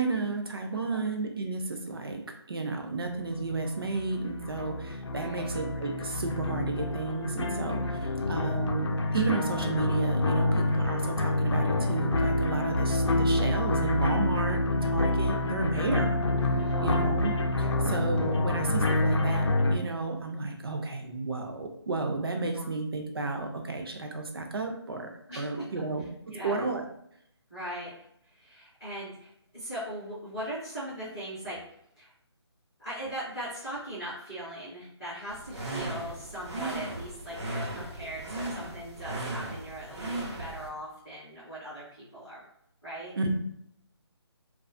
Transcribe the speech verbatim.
China, Taiwan, and it's just like, you know, nothing is U S made, and so that makes it like super hard to get things. And so, um, even on social media, you know, people are also talking about it too. Like a lot of the, s- the shelves in Walmart, Target, they're bare, you know. So when I see stuff like that, you know, I'm like, okay, whoa, whoa, that makes me think about, okay, should I go stock up or, or you know, what's going Yeah, on? and so wh what are some of the things, like, I eh, that that stocking up feeling, that has to feel somewhat, at least, like you're prepared, so if something does happen, you're at least better off than what other people are, right?